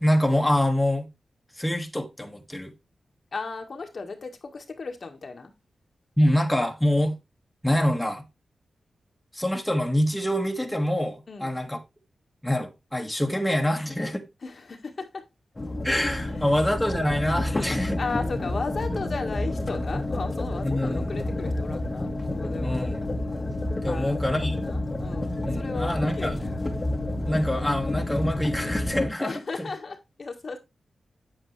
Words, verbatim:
なんかもう、ああ、もう、そういう人って思ってる。ああ、この人は絶対遅刻してくる人みたいな。うん、なんかもう、なんやろうな。その人の日常を見てても、あ、うん。なんか、なんやろ、あ、一生懸命やなってあ、わざとじゃないなって。ああ、そうか、わざとじゃない人な。まあ、そのわざとに遅うん。れてくる人おらんな。まあ、でも、うん。ってああ、思うから、いいな。うん。それうん、あ、はなんか、綺麗な。なんか、あ、なんかうまくいかなかったよなって。優し